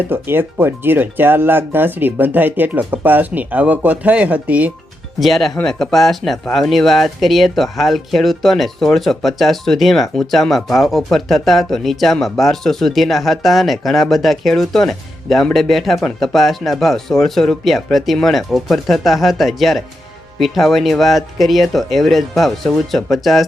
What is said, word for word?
તો એક point zero ચાર લાખ ગાંસડી બંધાય તેટલો કપાસની આવકો થઈ હતી। જ્યારે હવે કપાસના ભાવની વાત કરીએ તો હાલ ખેડૂતોને સોળસો પચાસ સુધીમાં ઊંચામાં ભાવ ઓફર થતા તો નીચામાં બારસો સુધીના હતા અને ઘણા બધા ખેડૂતોને ગામડે બેઠા પણ કપાસના ભાવ સોળસો રૂપિયા પ્રતિ મણે ઓફર થતા હતા। જ્યારે પીઠાઓની વાત કરીએ તો એવરેજ ભાવ ચૌદસો પચાસ